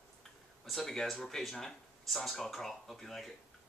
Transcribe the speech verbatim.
What's up, you guys? We're Page Nine. The song's called Crawl. Hope you like it.